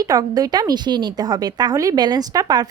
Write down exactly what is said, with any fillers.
টক দইটা মিশিয়ে নিতে হবে, তাহলেই ব্যালেন্সটা পারফেক্ট